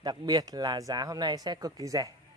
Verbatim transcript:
Đặc biệt là giá hôm nay sẽ cực kỳ rẻ.